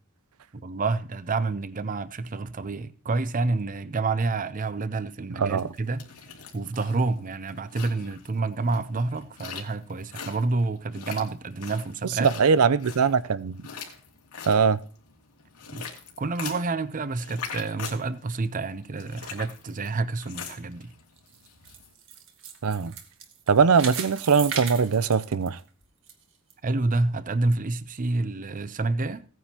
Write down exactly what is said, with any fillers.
والله ده دعم من الجامعة بشكل غير طبيعي كويس، يعني إن الجامعة ليها ليها أولادها اللي في المجال اه. وكده، وفي ظهرهم. يعني أنا بعتبر إن طول ما الجامعة في ظهرك فدي حاجة كويسة. إحنا برضو كانت الجامعة بتقدم لنا في بص، ده مسابقات. حقيقي العميد بتاعنا كان. اه. كنا بنروح يعني وكده، بس كانت مسابقات بسيطة يعني كده، حاجات زي هاكاثون والحاجات دي. فاهم. طب انا ما تيجي ندخل انا وانت المره الجايه سوا في تيم واحد؟ حلو، ده هتقدم في الاي سي بي سي السنة الجاية.